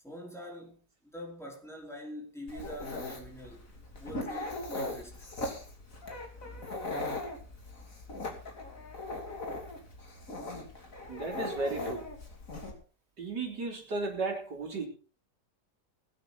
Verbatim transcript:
Phones are the personal while T Vs are the communal. Both coexist. That is very true. T V gives the, that cozy